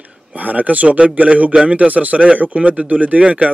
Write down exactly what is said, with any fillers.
waxaana ka soo qayb galay hogaaminta sarsare ee xukuumadda dowladda deegaanka